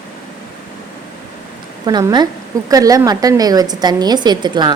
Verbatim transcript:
இப்போ நம்ம குக்கரில் மட்டன் வேக வச்ச தண்ணியை சேர்த்துக்கலாம்.